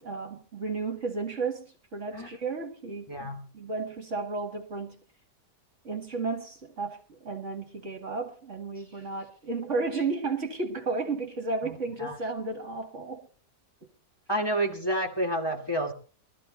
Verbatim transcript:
uh, renew his interest for next year. He, yeah. he went through several different instruments after, and then he gave up, and we were not encouraging him to keep going because everything just sounded awful. I know exactly how that feels.